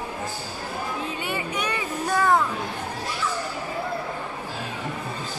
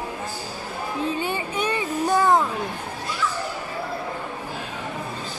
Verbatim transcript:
Il est énorme.